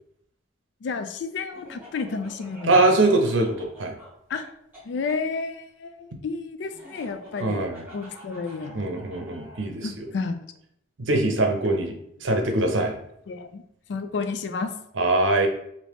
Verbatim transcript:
じゃあ、自然をたっぷり楽しめる。ああ、そういうこと、そういうこと。はい。あ、へえ、いいですね、やっぱり、オはい。ーストラリうんうんうん。いいでア。そすよ。っか。ぜひ参考にされてください。え、参考にします。はーい。